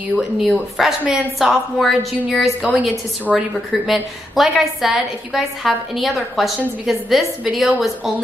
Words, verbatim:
You new freshmen, sophomore, juniors going into sorority recruitment. Like I said, if you guys have any other questions, because this video was only